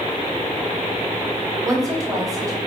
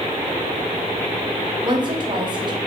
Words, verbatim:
Once or twice